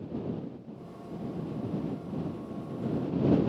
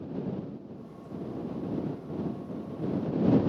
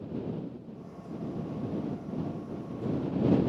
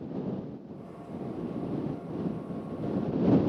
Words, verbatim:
(no speech)